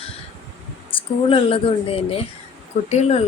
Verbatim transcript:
സ്കൂളുള്ളത് കൊണ്ട് തന്നെ കുട്ടികളുള്ള